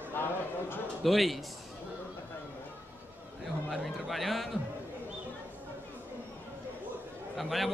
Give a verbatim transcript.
Dois. Aí o Romário vem trabalhando. Trabalha a